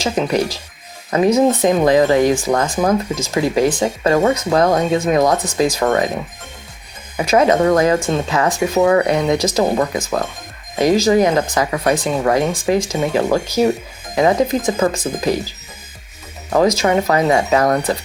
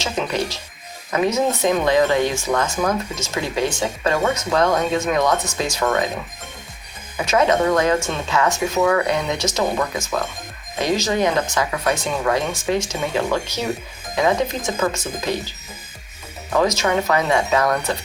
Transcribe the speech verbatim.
Second page. I'm using the same layout I used last month, which is pretty basic, but it works well and gives me lots of space for writing. I've tried other layouts in the past before, and they just don't work as well. I usually end up sacrificing writing space to make it look cute, and that defeats the purpose of the page. Always trying to find that balance of